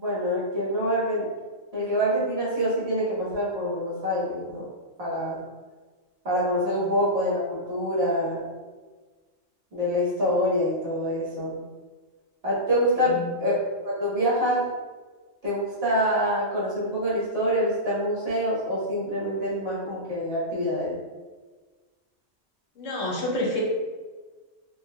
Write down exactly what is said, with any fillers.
Bueno, el que no va a, Argen- el que va a Argentina sí o sí tiene que pasar por Buenos Aires, ¿no? Para, para conocer un poco de la cultura, de la historia y todo eso. ¿A ti te gusta, eh, cuando viajas, te gusta conocer un poco de la historia, visitar museos o simplemente es más como que actividades? No, yo prefiero